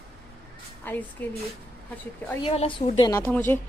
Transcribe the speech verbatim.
Ice के लिए हर्षित के। और ये वाला सूट देना था मुझे,